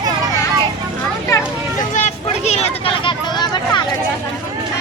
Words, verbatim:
నువ్వు ఎప్పుడు గీయలేదు కలగట్టు కాబట్టి